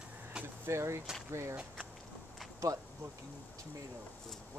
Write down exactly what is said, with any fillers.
The very rare butt-looking tomato.